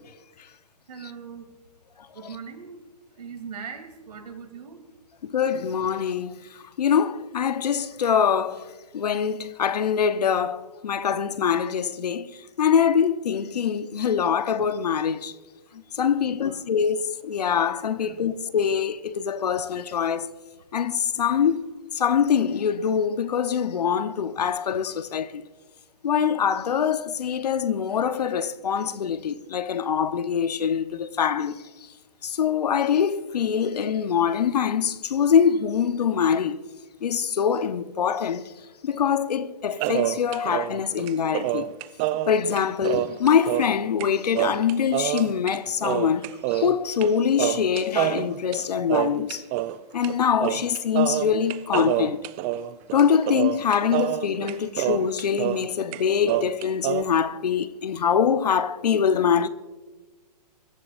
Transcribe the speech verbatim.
Hello, good morning. Is nice. What about you? Good morning. You know, I have just uh, went attended uh, my cousin's marriage yesterday, and I've been thinking a lot about marriage. Some people Wow. says, yeah, some people say it is a personal choice, and some something you do because you want to, as per the society. While others see it as more of a responsibility, like an obligation to the family. So I really feel in modern times choosing whom to marry is so important because it affects your happiness indirectly. For example, my friend waited until she met someone who truly shared her interests and values, and now she seems really content. Don't you think having the freedom to choose really makes a big difference in happy in how happy will the marriage?